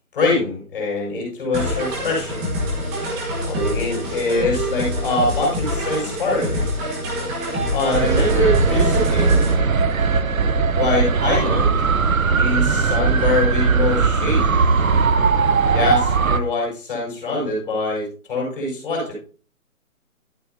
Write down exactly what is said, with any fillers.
brain and into an expression. It is like a bucket sense spark on a river visiting white island is somewhere with no shade, vast and white sands surrounded by turquoise water.